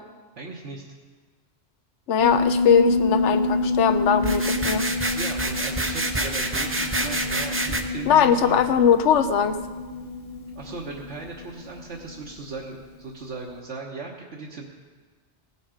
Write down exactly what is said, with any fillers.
Eigentlich nicht. Naja, ich will nicht nach einem Tag sterben, darum geht es mir. Ja, und also das wäre bei Toten immer sehr viel Nein, ich habe einfach nur Todesangst. Achso, wenn du keine Todesangst hättest, würdest du sagen, sozusagen sagen, ja, gib mir die Zip.